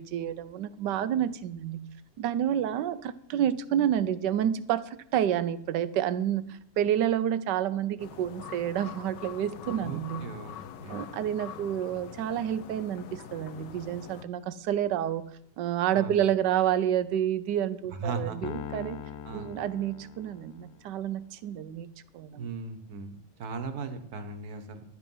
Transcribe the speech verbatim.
చేయడము నాకు బాగా నచ్చిందండి. దానివల్ల కరెక్ట్ నేర్చుకున్నానండి. జ మంచి పర్ఫెక్ట్ అయ్యాను ఇప్పుడైతే. అన్ పెళ్ళిళ్ళలో గూడా చాలా మందికి కోన్స్ ఎయడం అట్లా వేస్తున్నానండి. ఓకే. ఓకే. ఆహ్, అది నాకు చాలా హెల్ప్ అయిందనిపిస్తదండి. డిజైన్స్ అంటే నాకస్సలే రావు. ఆహ్, ఆ! ఆడపిల్లలకి రావాలి అది ఇది అంటుంటారండి. కానీ హ్మ్, ఆ! అది నేర్చుకున్నానండి. నాకు చాలా నచ్చిందది నేర్చుకోవడం. హుహు. చాలా బా జెప్పారండి అసలు.